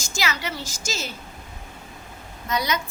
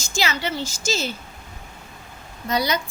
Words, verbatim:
মিষ্টি আমটা মিষ্টি ভাল লাগছে।